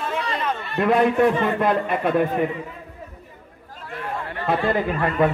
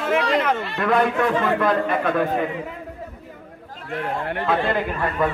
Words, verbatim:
বিবাহিত ফুটবল একাদশের হাতে লেগে হ্যান্ডবল